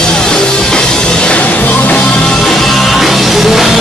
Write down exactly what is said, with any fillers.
(no speech)